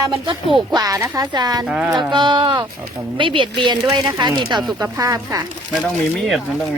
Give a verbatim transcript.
มันก็ถูกกว่านะคะอาจารย์แล้วก็ไม่เบียดเบียนด้วยนะคะดีต่อสุขภาพค่ะไม่ต้องมีมีดมันต้อง